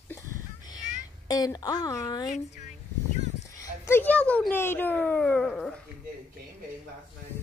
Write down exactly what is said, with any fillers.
And I'm the Yellow Nader.